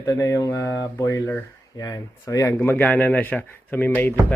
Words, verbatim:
Ito na yung uh, boiler. Yan. So yan, gumagana na siya. So may maidit